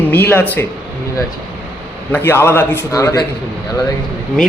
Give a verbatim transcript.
মিল আছে? মিল আছে নাকি আলাদা কিছু? আলাদা কিছু নেই, আলাদা কিছু নেই। মিল